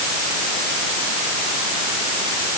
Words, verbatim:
(no speech)